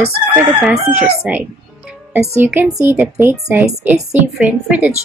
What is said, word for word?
for the passenger side. As you can see, the plate size is different for the